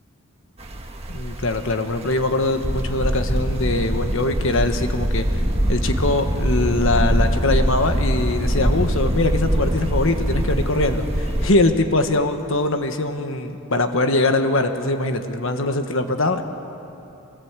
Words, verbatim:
Mm, claro, claro. Por ejemplo, yo me acuerdo mucho de una canción de Bon Jovi que era así como que el chico, la, la chica la llamaba y decía, justo, mira, aquí está tu artista favorito, tienes que venir corriendo. Y el tipo hacía toda una medición para poder llegar al lugar. Entonces imagínate, el man solo se teletransportaba